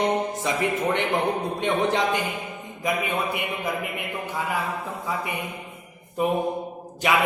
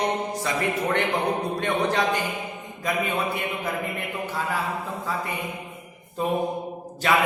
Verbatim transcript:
तो सभी थोड़े बहुत दुबले हो जाते हैं। गर्मी होती है तो गर्मी में तो खाना हम कम खाते हैं, तो ज्यादा